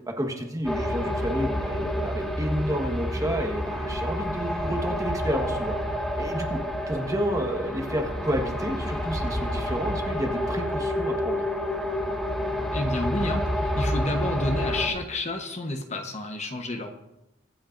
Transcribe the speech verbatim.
Bah, comme je t'ai dit, je viens d'une famille avec énormément de chats et j'ai envie de retenter l'expérience, tu vois? Et du coup, pour bien, heu, les faire cohabiter, surtout s'ils sont différents, est-ce qu'il y a des précautions à prendre? Eh bien oui, hein, il faut d'abord donner à chaque chat son espace, hein, et changer leur